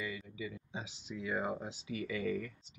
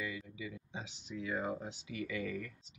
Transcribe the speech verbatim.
I did an S C L, S D A,